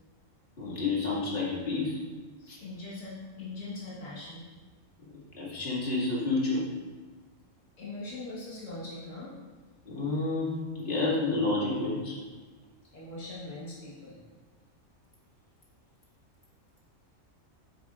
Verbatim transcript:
It sounds like a piece. Efficiency is the future. Mm, yes, the logic wins. Emotion wins people.